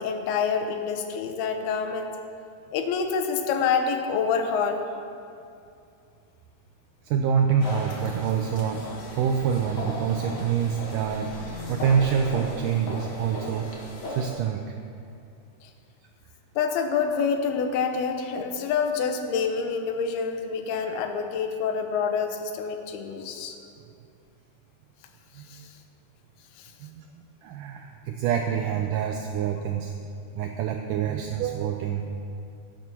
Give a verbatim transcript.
entire industries and governments. It needs a systematic overhaul. It's a daunting thought, but also a hopeful one because it means that potential for change is also systemic. That's a good way to look at it. Instead of just blaming individuals, we can advocate for a broader systemic change. Exactly, and that's where things like collective actions, voting,